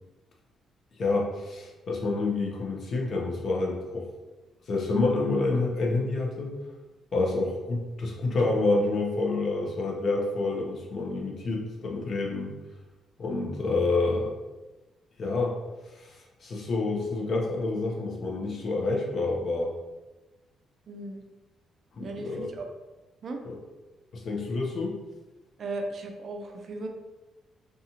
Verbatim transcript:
Ja, dass man irgendwie kommunizieren kann. Das war halt auch selbst wenn man irgendwann ein ein Handy hatte, war es auch gut das Guthaben war nicht mehr voll oder es war halt wertvoll, da musste man limitiert damit reden. Und, äh, ja, es ist so es sind so ganz andere Sachen, dass man nicht so erreichbar war. Mhm. Ja, Und, die finde ich auch. äh, Hm? ja. Was denkst du dazu? Äh, ich habe auch auf jeden Fall